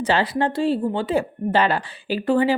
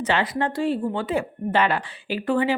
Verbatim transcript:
যাস না তুই ঘুমোতে, দাঁড়া একটুখানি